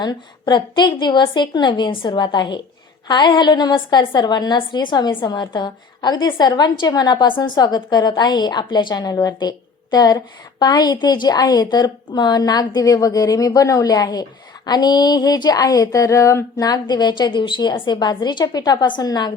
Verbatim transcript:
प्रत्येक दिवस एक नवीन सुरुवात आहे। हाय हॅलो नमस्कार सर्वांना, श्री स्वामी समर्थ। अगदी सर्वांचे मनापासून स्वागत करत आहे आपल्या चॅनलवरती। तर पहा इथे जे आहे तर नागदिवे वगैरे मी बनवले आहे आणि हे जे आहे तर नागदिव्याच्या दिवशी असे बाजरीच्या पिठापासून नाग